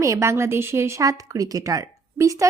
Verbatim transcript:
বাংলাদেশের সাত ক্রিকেটার। বিস্তারিত